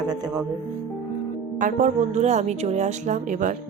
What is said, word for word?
লাগাতে হবে। তারপর বন্ধুরা আমি চলে আসলাম এবার